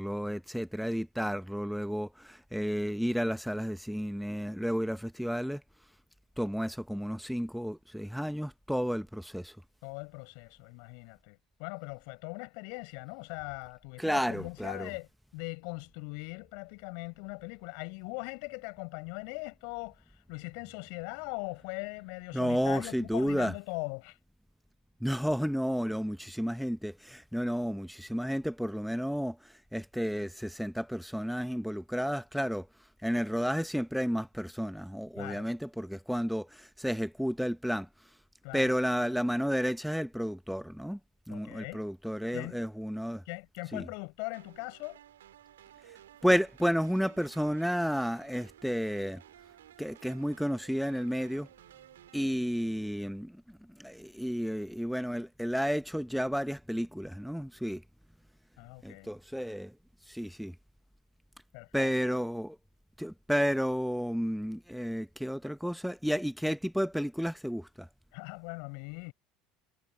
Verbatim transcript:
etcétera, editarlo, luego eh, ir a las salas de cine, luego ir a festivales, tomó eso como unos cinco o seis años, todo el proceso. Todo el proceso, imagínate. Bueno, pero fue toda una experiencia, ¿no? O sea, tuviste claro, la claro. De, de construir prácticamente una película. ¿Ahí hubo gente que te acompañó en esto? ¿Lo hiciste en sociedad o fue medio No, sin duda. Todo? No, no, no, muchísima gente. No, no, muchísima gente, por lo menos este sesenta personas involucradas. Claro, en el rodaje siempre hay más personas, o, claro. obviamente, porque es cuando se ejecuta el plan. Claro. Pero la, la mano derecha es el productor, ¿no? Okay. El productor es, es uno... ¿Quién, quién fue sí. el productor en tu caso? Pues, bueno, es una persona este, que, que es muy conocida en el medio y... Y, y bueno, él, él ha hecho ya varias películas, ¿no? Sí. Ah, okay. Entonces, sí, sí. Perfecto. Pero, pero, eh, ¿qué otra cosa? ¿Y, ¿Y qué tipo de películas te gusta? Ah, bueno, a mí,